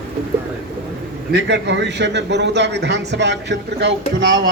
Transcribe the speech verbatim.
निकट भविष्य में बड़ौदा विधानसभा क्षेत्र का उपचुनाव